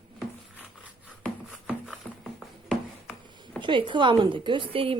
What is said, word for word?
Şöyle kıvamını da göstereyim